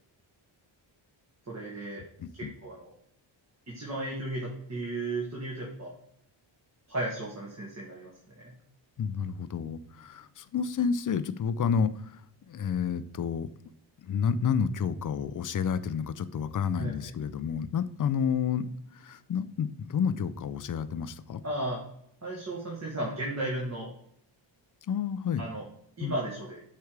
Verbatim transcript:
それで、うんうん。結構あの、一番影響を受けたっていう人で言うとやっぱ、林修先生になりますね。うん、なるほど。その先生、ちょっと僕あの、えっと、な何の教科を教えられてるのかちょっとわからないんですけはいはい。れども、なあの、などの教科を教えられてましたか？ああ、林修先生は現代弁の、ああ、はい。あの、うん。今でしょで